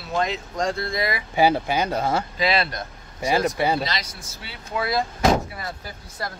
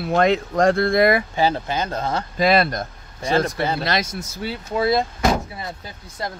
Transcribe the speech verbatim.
White leather there. Panda, panda, huh? Panda. Panda, so it's gonna panda. Be nice and sweet for you. It's gonna have fifty-seven